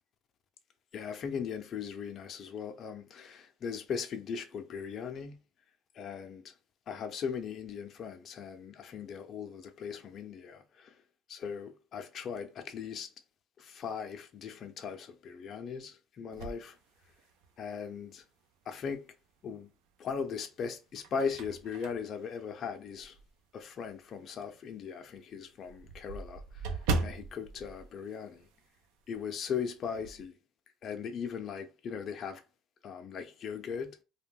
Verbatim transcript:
Yeah, I think Indian food is really nice as well. Um, there's a specific dish called biryani, and I have so many Indian friends, and I think they're all over the place from India. So I've tried at least five different types of biryanis in my life, and I think one of the spe- spiciest biryanis I've ever had is a friend from South India. I think he's from Kerala, and he cooked uh, biryani. It was so spicy, and they even like you know they have um, like yogurt.